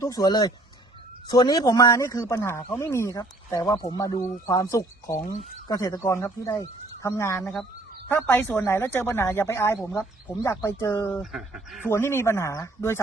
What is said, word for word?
ทุกสวนเลยส่วนนี้ผมมานี่คือปัญหาเขาไม่มีครับแต่ว่าผมมาดูความสุขของเกษตรกรครับที่ได้ทำงานนะครับถ้าไปสวนไหนแล้วเจอปัญหาอย่าไปอายผมครับผมอยากไปเจอสวนที่มีปัญหาโดย